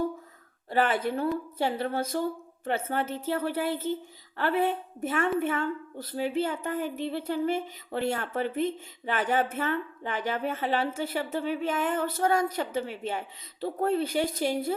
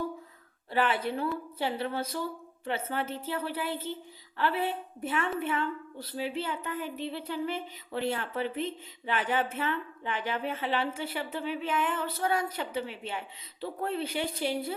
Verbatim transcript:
राजनो चंद्रमसो प्रथमाद्वितीया हो जाएगी। अब है भ्याम भ्याम, उसमें भी आता है द्विवचन में, और यहाँ पर भी राजाभ्याम, राजाभ्याम हलांत शब्द में भी आया और स्वरांत शब्द में भी आया, तो कोई विशेष चेंज